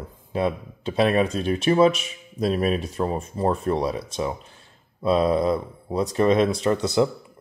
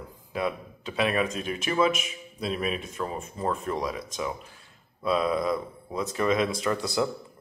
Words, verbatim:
Now, depending on if you do too much, then you may need to throw more fuel at it. So uh, let's go ahead and start this up